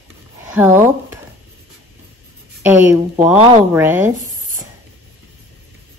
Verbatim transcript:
Help a walrus